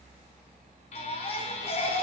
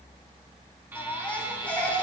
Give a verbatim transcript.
(no speech)